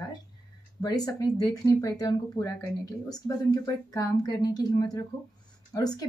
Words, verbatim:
बड़े सपने देख नहीं पाते उनको पूरा करने के लिए, उसके बाद उनके ऊपर काम करने की हिम्मत रखो और उसके